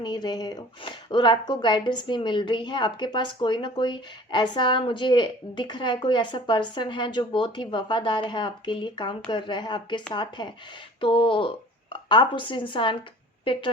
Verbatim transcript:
नहीं रहे हो और आपको गाइडेंस भी मिल रही है। आपके पास कोई ना कोई ऐसा मुझे दिख रहा है, कोई ऐसा पर्सन है जो बहुत ही वफादार है, आपके लिए काम कर रहा है, आपके साथ है। तो आप उस इंसान पे